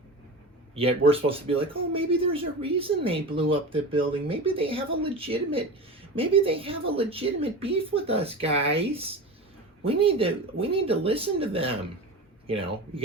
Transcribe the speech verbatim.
Yet we're supposed to be like, oh, maybe there's a reason they blew up the building. Maybe they have a legitimate, maybe they have a legitimate beef with us, guys. We need to, we need to listen to them. You know, you